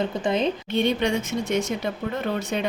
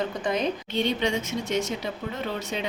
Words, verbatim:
దొరుకుతాయి. గిరి ప్రదక్షిణ చేసేటప్పుడు రోడ్ సైడ్